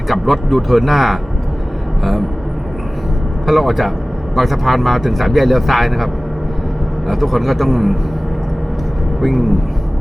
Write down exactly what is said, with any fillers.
กับรถยูเทิร์นหน้าถ้าเราออกจากบางสะพานมาถึงสามแยกเลี้ยวซ้ายนะครับทุกคนก็ต้องวิ่ง